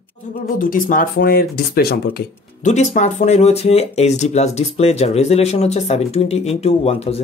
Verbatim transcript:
কথা বলবো দুটি স্মার্টফোনের ডিসপ্লে সম্পর্কে। দুটি স্মার্টফোনে রয়েছে এইচডি প্লাস ডিসপ্লে, যার রেজুলেশন হচ্ছে seven twenty into one thousand